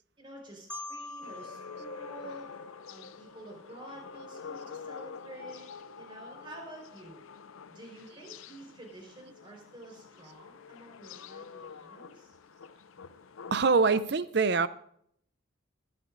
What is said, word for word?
You know, just free, no school, um, people abroad not supposed to celebrate, you know. How about you? Do you think these traditions are still strong among local Filipinos? Oh, I think they are